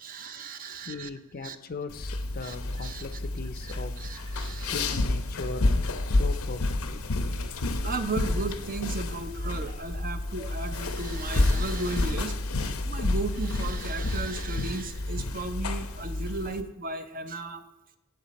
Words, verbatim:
He captures the complexities of human nature so perfectly. I've heard good things about her. I'll have to add her to my ever-growing list. My go-to for character studies is probably A Little Life by Hannah